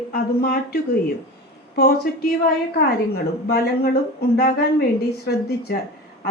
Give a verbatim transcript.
അത് മാറ്റുകയും പോസിറ്റീവായ കാര്യങ്ങളും ഫലങ്ങളും ഉണ്ടാകാൻ വേണ്ടി ശ്രദ്ധിച്ചാൽ